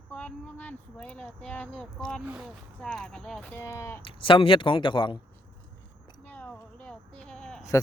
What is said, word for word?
ก่อนงานสวยแล้วแต่เลิกก่อนเลิกซ่าก็แล้วแต่ซ้ำเฮ็ดของเจ้าของแล้วแล้วแต่